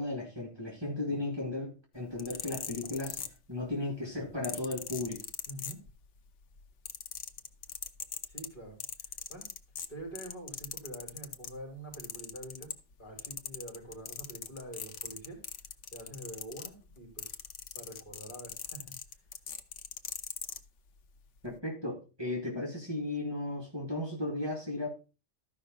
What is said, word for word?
de la gente. La gente tiene que entender, entender que las películas no tienen que ser para todo el público. Uh-huh. Sí, claro. Bueno, yo te dejo, Agustín, porque a ver si me pongo a ver una peliculita ahorita, a ver si eh, recordando esa película de los policías, y a ver si me veo una, y pues para recordar a ver. Perfecto. Eh, ¿Te parece si nos juntamos otro día a seguir a